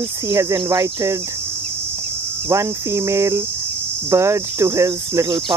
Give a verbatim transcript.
He has invited one female bird to his little park.